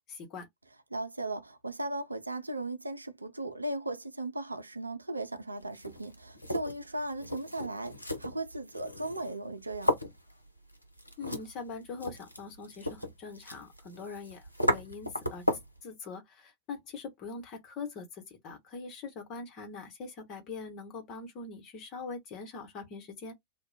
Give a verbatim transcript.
习惯。了解了，我下班回家最容易坚持不住，累或心情不好时呢，特别想刷短视频，结果一刷啊就停不下来，还会自责，周末也容易这样。嗯，下班之后想放松其实很正常，很多人也会因此而自自责。那其实不用太苛责自己的，可以试着观察哪些小改变能够帮助你去稍微减少刷屏时间。